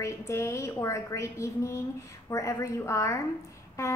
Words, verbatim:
Great day or a great evening wherever you are.